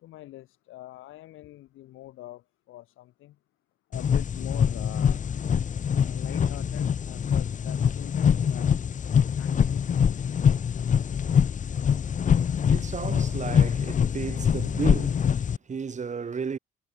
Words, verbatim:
to my list. Uh, I am in the mood of for something a bit more uh, lighthearted after that intense uh, fantasy session. It sounds like it fits the bill. He's a really